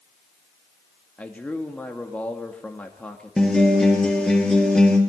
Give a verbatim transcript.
I drew my revolver from my pocket.